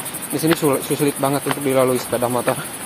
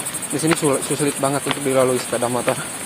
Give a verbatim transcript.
Di sini sulit, sulit banget untuk dilalui sepeda motor.